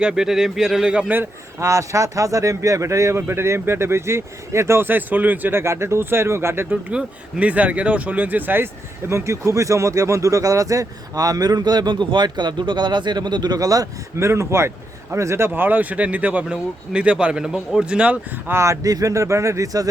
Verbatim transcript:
Battery ampere হলে আপনার সাত হাজার এম্পিয়ার ব্যাটারি এবং ব্যাটারি এম্পিয়ারটা বেশি। এটাও সাইজ ষোলো ইঞ্চি, এটা গাড্ডেটা উঁচু এবং গাড্ডেটা একটু নিচে আর কি। এটাও ষোলো ইঞ্চি সাইজ এবং কি খুবই চমৎকার এবং দুটো কালার আছে, মেরুন কালার এবং হোয়াইট কালার, দুটো কালার আছে। এটার মধ্যে দুটো কালার মেরুন হোয়াইট, আপনি যেটা ভালো লাগে সেটা নিতে পারবেন নিতে পারবেন এবং অরিজিনাল ডিফেন্ডার ব্র্যান্ডের রিচার্জ